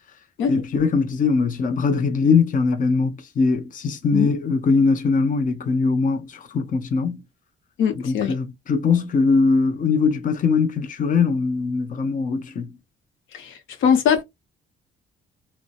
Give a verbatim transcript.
Et Ok. puis, ouais, comme je disais, on a aussi la braderie de Lille, qui est un événement qui est, si ce Mm. n'est euh, connu nationalement, il est connu au moins sur tout le continent. Mm, c'est Donc, je, vrai. je pense que au niveau du patrimoine culturel, on est vraiment au-dessus. Je pense pas